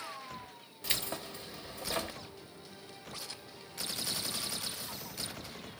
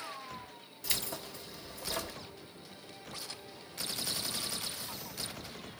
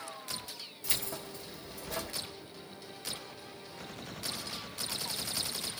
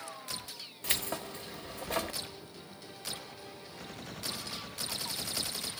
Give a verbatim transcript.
(no speech)